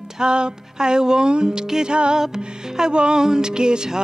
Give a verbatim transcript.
Up, I won't get up, I won't get up.